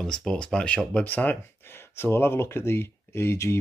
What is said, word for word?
on the Sports Bike Shop website. So we'll have a look at the A G